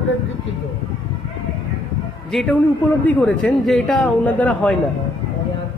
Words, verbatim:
যেটা উনি উপলব্ধি করেছেন যে এটা ওনার দ্বারা হয় না।